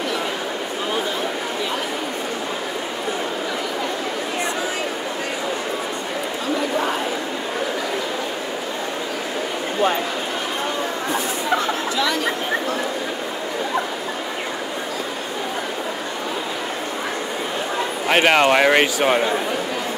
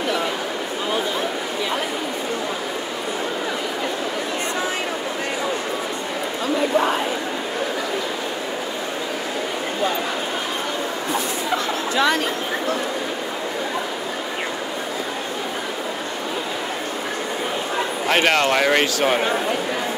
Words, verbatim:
Johnny. I know, I already saw that.